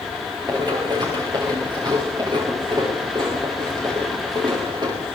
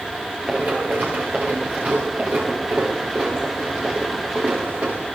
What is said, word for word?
(no speech)